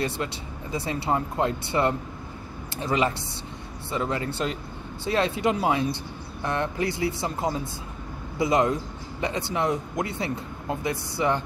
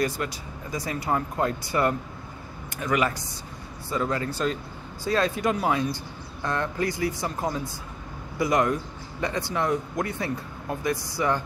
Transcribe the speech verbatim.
but at the same time quite um, a relaxed sort of wedding. So, so yeah, if you don't mind, uh, please leave some comments below. Let us know what do you think of this uh,